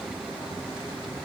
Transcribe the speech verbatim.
(no speech)